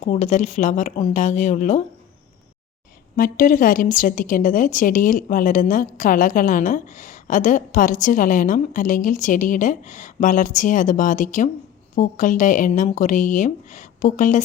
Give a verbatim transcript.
കൂടുതൽ ഫ്ലവർ ഉണ്ടാകുകയുള്ളൂ. മറ്റൊരു കാര്യം ശ്രദ്ധിക്കേണ്ടത് ചെടിയിൽ വളരുന്ന കളകളാണ്. അത് പറിച്ചു കളയണം, അല്ലെങ്കിൽ ചെടിയുടെ വളർച്ചയെ അത് ബാധിക്കും. പൂക്കളുടെ എണ്ണം കുറയുകയും പൂക്കളുടെ